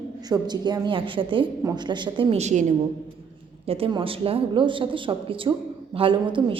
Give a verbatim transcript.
সবজিকে আমি একসাথে মশলার সাথে মিশিয়ে নেব, যাতে মশলাগুলোর সাথে সব কিছু ভালো মতো মিশিয়ে